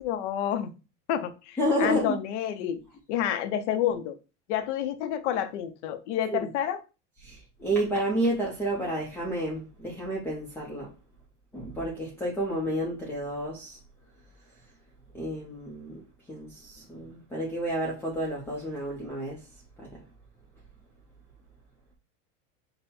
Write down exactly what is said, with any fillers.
No. Antonelli. Hija, de segundo. Ya tú dijiste que Colapinto. ¿Y de Sí. tercero? Y para mí de tercero, para déjame, déjame pensarlo. Porque estoy como medio entre dos. Em, pienso. ¿Para qué voy a ver fotos de los dos una última vez? Para.